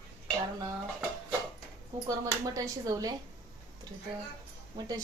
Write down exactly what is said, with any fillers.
कारण कुकरमध्ये मटण शिजवले तर इथं मटण